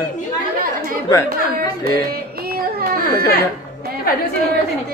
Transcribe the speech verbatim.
Cepat. Cepat. Ilham. Cepat duduk sini, duduk sini.